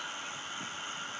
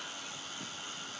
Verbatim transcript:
(no speech)